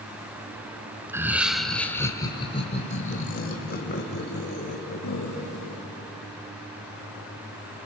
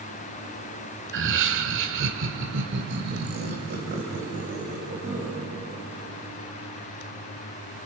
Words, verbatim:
(no speech)